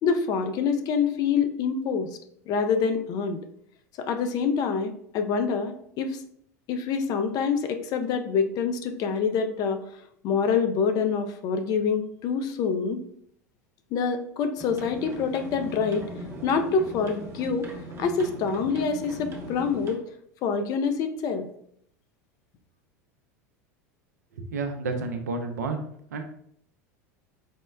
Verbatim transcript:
The forgiveness can feel imposed rather than earned. So at the same time, I wonder if if we sometimes accept that victims to carry that uh, moral burden of forgiving too soon, the could society protect that right not to forgive as strongly as is a promote forgiveness itself? Yeah, that's an important point. And